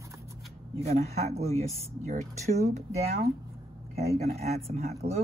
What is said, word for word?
You're gonna hot glue your, your tube down. Okay, you're gonna add some hot glue.